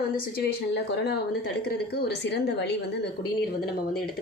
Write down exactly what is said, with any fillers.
வந்து சுச்சுவேஷனில் கொரோனாவை வந்து தடுக்கிறதுக்கு ஒரு சிறந்த வழி வந்து இந்த குடிநீர் வந்து நம்ம வந்து எடுத்து